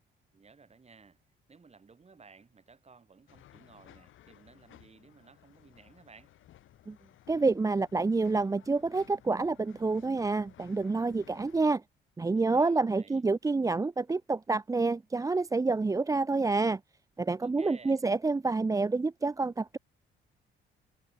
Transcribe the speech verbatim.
Mình nhớ rồi đó nha. Nếu mình làm đúng á bạn, mà chó con vẫn không chịu ngồi nè, thì mình nên làm gì để mà nó không có bị nản hả bạn? Cái việc mà lặp lại nhiều lần mà chưa có thấy kết quả là bình thường thôi à, bạn đừng lo gì cả nha. Hãy nhớ là hãy kiên giữ kiên nhẫn và tiếp tục tập nè, chó nó sẽ dần hiểu ra thôi à. Vậy bạn có muốn mình chia OK. sẻ thêm vài mẹo để giúp chó con tập trung